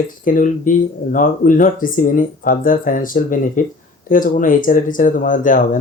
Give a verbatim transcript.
Can will be not will not receive any further financial benefit, ঠিক আছে, কোনো এইচআরে টিচারে তোমাদের দেওয়া হবে না।